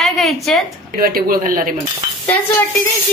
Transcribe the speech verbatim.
काय घ्यायचे? वाटी गुळ घालणार आहे म्हणून त्याच वाटीने